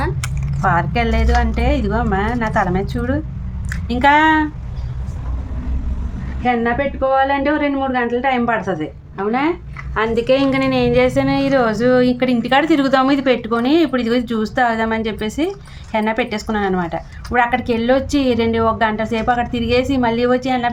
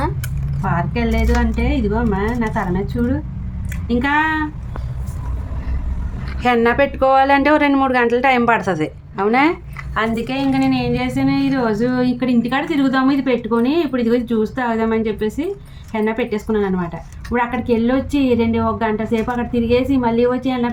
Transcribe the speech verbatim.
Park వెళ్ళలేదు అంటే ఇదిగో అమ్మా నా తల మీద చూడు. ఇంకా హెన్న పెట్టుకోవాలంటే ఒక రెండు మూడు గంటలు టైం పడుతుంది అవునా. అందుకే ఇంక నేను ఏం చేశాను, ఈరోజు ఇక్కడ ఇంటికాడ తిరుగుదాము ఇది పెట్టుకొని ఇప్పుడు ఇదిగో జ్యూస్ తాగుదామని చెప్పేసి హెన్న పెట్టేసుకున్నాను అనమాట. ఇప్పుడు అక్కడికి వెళ్ళి వచ్చి రెండు ఒక గంట సేపు అక్కడ తిరిగేసి మళ్ళీ వచ్చి హెన్న